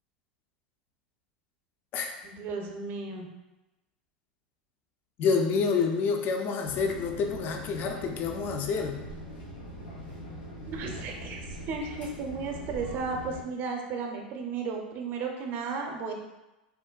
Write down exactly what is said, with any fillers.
Dios mío. Dios mío, Dios mío, ¿qué vamos a hacer? No te pongas a quejarte, ¿qué vamos a hacer? No sé qué hacer, estoy muy estresada. Pues mira, espérame, primero, primero que nada, voy